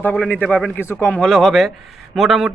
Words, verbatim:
কথা বলে নিতে পারবেন, কিছু কম হলে হবে। মোটামুটি